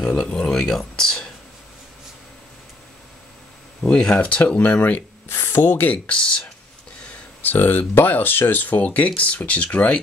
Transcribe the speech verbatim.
Oh, look, what do we got? We have total memory four gigs. So BIOS shows four gigs, which is great.